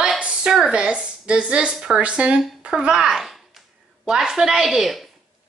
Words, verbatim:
What service does this person provide? Watch what I do.